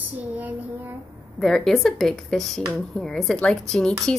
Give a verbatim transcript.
fishy in here. There is a big fishy in here. Is it like Jinichi's